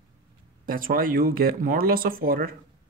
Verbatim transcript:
That's why you get more loss of water